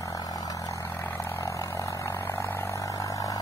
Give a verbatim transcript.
(no speech)